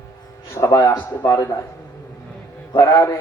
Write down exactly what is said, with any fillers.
সবাই আসতে পারে না।